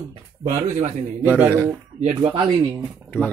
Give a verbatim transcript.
Baru sih Mas ini. Ini baru, baru ya? ya dua kali nih. Dua